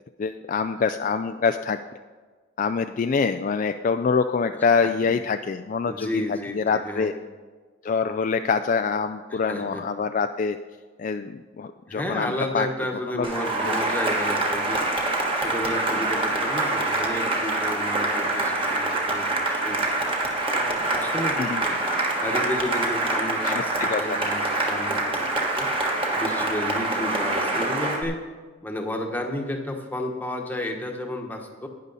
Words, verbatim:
যে আম গাছ আম গাছ থাকে। আমের দিনে মানে একটা অন্যরকম একটা ইয়াই থাকে, জি, মনোযোগই জি, থাকে যে জি, রাত্রে হ্যাঁ। ঝড় হলে কাঁচা আম কুড়ানো, আবার রাতে এ হ হ্যাঁ, যখন আমটা আলাদা একটা পাকে আসলে তখনও ম মজাই আলাদা যে ছোটবেলায় কবিতাটা ছিল না? ঝড়ের দিনে মায়া দেশে আসে আসলেই হুম, কিন্তু চারিদিকে কিন্তু আমরা পাচ্ছি গাছগাছালি, আম গাছ, বিশেষ করে লিচু গাছ এগুলোতে মানে অর্গানিক একটা ফল পাওয়া যায় এটা যেমন বাস্তব